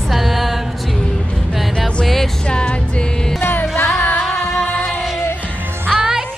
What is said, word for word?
I loved you, but I wish I did.